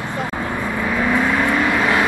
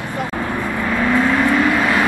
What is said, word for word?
(no speech)